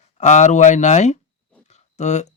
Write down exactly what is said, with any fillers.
আর Y নাই, তো